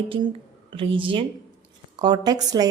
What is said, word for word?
region, cortex layer